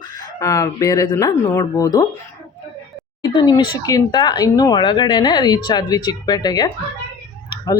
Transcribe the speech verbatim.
ಬೇರೆದನ್ನ ನೋಡ್ಬೋದು. ಐದು ನಿಮಿಷಕ್ಕಿಂತ ಇನ್ನೂ ಒಳಗಡೆನೆ ರೀಚ್ ಆದ್ವಿ ಚಿಕ್ಕಪೇಟೆಗೆ. ಅಲ್ಲಿ